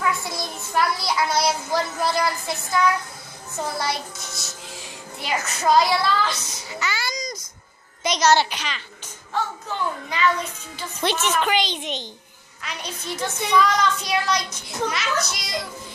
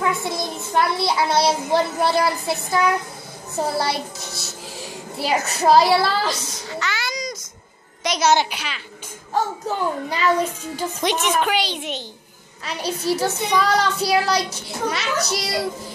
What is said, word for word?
person in his family, and I have one brother and sister, so like they cry a lot. And they got a cat. Oh God! Now if you just which is crazy. Here, and if you just fall off here like Matthew.